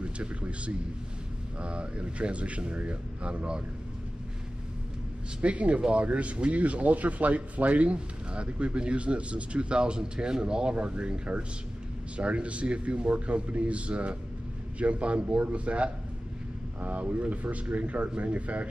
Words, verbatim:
we typically see uh, in a transition area on an auger. Speaking of augers, we use ultraflight flighting. I think we've been using it since two thousand ten in all of our grain carts. Starting to see a few more companies uh, jump on board with that. Uh, we were the first grain cart manufacturer